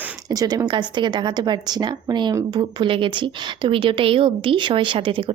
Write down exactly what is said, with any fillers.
যদি আমি কাছ থেকে দেখাতে পারছি না, মানে ভুলে গেছি। তো ভিডিওটা এই অবধি, সবাই সাথে থেকো।